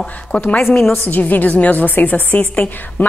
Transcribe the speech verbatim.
Quanto mais minutos de vídeos meus vocês assistem, mais